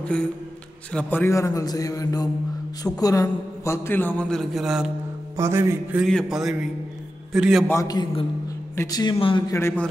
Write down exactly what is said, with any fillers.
சில பரிகாரங்கள் செய்ய வேண்டும். சுக்கிரன் பத்தில் அமர்ந்திருக்கிறார். பதவி, பெரிய பதவி, பெரிய பாக்கியங்கள் நிச்சயமாக கிடைப்பதற்கு